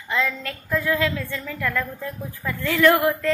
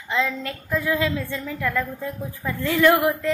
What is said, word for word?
नेक का जो है मेजरमेंट अलग होता है, कुछ पतले लोग होते हैं